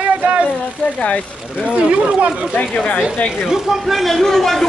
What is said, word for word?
Hey guys. That's it, guys. See, you the one. Thank you, guys. Thank you. You complain and you the one.